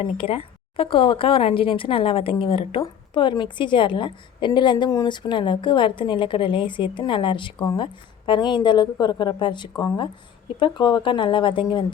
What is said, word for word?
பண்ணிக்கிறேன். இப்போ கோவக்காய் ஒரு அஞ்சு நிமிஷம் நல்லா வதங்கி வரட்டும். இப்போ ஒரு மிக்ஸி ஜாரில் ரெண்டுலேருந்து மூணு ஸ்பூன் அளவுக்கு வறுத்து நிலக்கடலையை சேர்த்து நல்லா அரைச்சிக்கோங்க. பாருங்கள், இந்த அளவுக்கு குறை குறைப்பாக அரைச்சிக்கோங்க. இப்போ கோவக்காய் நல்லா வதங்கி வந்து